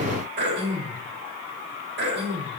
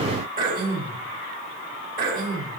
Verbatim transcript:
(no speech)